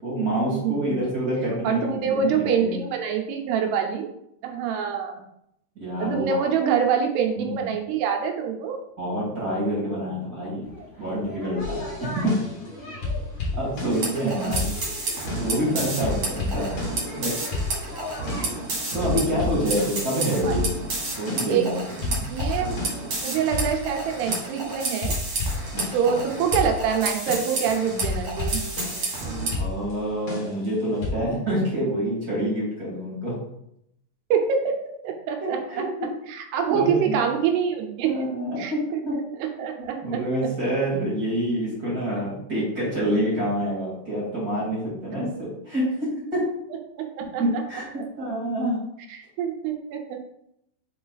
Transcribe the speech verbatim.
वो माउस को इधर से उधर करने और में तुमने वो जो मजा ही। पेंटिंग बनाई थी घर वाली, हाँ, तो यार तुमने वो वो जो घर वाली पेंटिंग हम्म, बनाई थी, याद है तुमको? बहुत ट्राई करके बनाया था भाई, बहुत डिफिकल्ट था। अब सोचते हैं यार, वो भी तो अच्छा होता था। तो अभी क्या सोच रहे हो, कब है वो, सोच नहीं एक पाया। ये मुझे लग रहा है शायद से नेक्स्ट वीक में है। तो तुमको क्या लगता है मैक्स सर को क्या गिफ्ट देना चाहिए? और मुझे तो लगता है कि वही छड़ी गिफ्ट कर दो उनको। अब वो किसी बोलोगे काम की नहीं है उनके। बोलोगे सर यही इसको ना टेक कर चलने के काम आएगा आपके, अब तो मार नहीं सकते ना इससे।